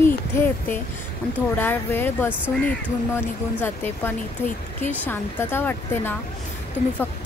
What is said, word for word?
इथे येते आणि थोडा वेळ बसून इथून मग निघून जाते, पण इथे इतकी शांतता वाटते ना, तुम्ही फक्त